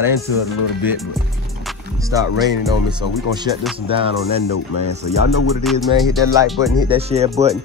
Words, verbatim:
into it a little bit, but it started raining on me, so we're gonna shut this one down on that note, man. So y'all know what it is, man. Hit that like button, hit that share button.